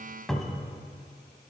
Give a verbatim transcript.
(no speech)